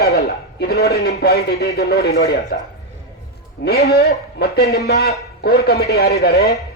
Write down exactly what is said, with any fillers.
ಆಗಲ್ಲ. ಇದು ನೋಡ್ರಿ ನಿಮ್ ಪಾಯಿಂಟ್ ಇದೆ, ಇದು ನೋಡಿ ನೋಡಿ ಅಂತ ನೀವು ಮತ್ತೆ ನಿಮ್ಮ ಕೋರ್ ಕಮಿಟಿ ಯಾರಿದ್ದಾರೆ